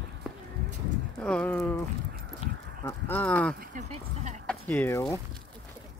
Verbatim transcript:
Oh. Uh-uh.หิว